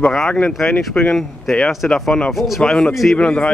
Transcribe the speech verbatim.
Überragenden Trainingssprüngen. Der erste davon auf zweihundertsiebenunddreißig.